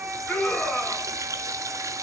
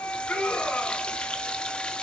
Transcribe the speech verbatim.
(no speech)